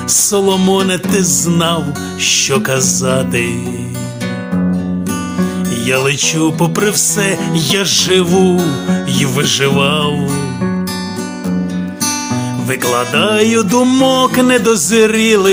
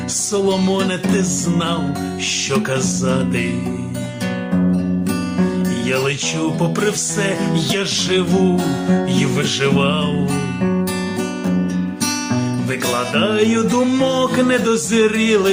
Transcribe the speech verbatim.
Соломоне, ти знав, що казати. Я лечу попри все, я живу й виживав. Викладаю думок недозрілих.